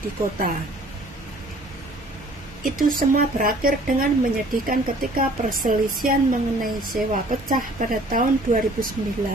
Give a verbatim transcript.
di kota. Itu semua berakhir dengan menyedihkan ketika perselisihan mengenai sewa pecah pada tahun dua ribu sembilan.